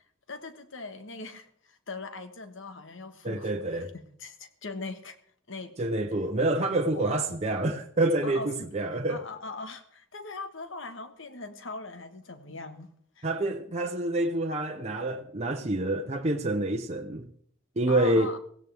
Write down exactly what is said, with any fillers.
对对对对，那个得了癌症之后好像又复对活了，对对，就那个那就那部没有，他没有复活，他死掉了，在那哦哦是部死掉了。哦哦哦哦，但是他不是后来好像变成超人还是怎么样？他变，他是那部他拿了拿起了，他变成雷神，因为哦